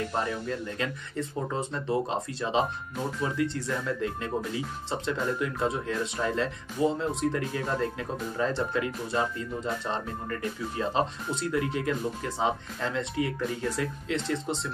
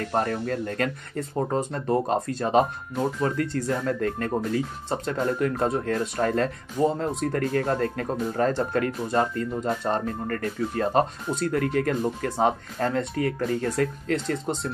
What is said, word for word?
देख पा रहे होंगे। लेकिन इस फोटोज में दो काफ़ी ज़्यादा नोटवर्दी चीज़ें हमें देखने को मिली। सबसे पहले तो इनका जो हेयर स्टाइल है वो हमें उसी तरीके का देखने को मिल रहा है जब करीब दो हज़ार तीन दो हज़ार चार में इन्होंने डेब्यू किया था। उसी तरीके के लुक के साथ एम एस टी एक तरीके से इस चीज़ को